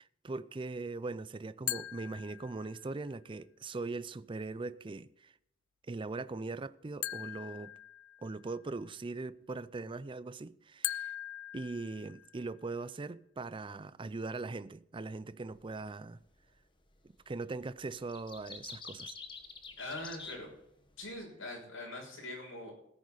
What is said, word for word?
Porque, bueno, sería como, me imaginé como una historia en la que soy el superhéroe que elabora comida rápido o lo, o lo puedo producir por arte de magia, algo así. Y, y lo puedo hacer para ayudar a la gente, a la gente que no pueda, que no tenga acceso a esas cosas. Ah, claro. Sí, a- además sería como